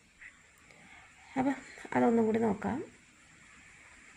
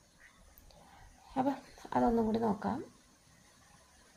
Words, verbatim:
അപ്പോൾ അതൊന്നും കൂടി നോക്കാം.